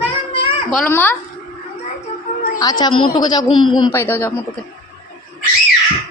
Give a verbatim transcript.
বলো মা। আচ্ছা মোটুকে যাও ঘুম ঘুম পাই দাও, যাও মোটুকে।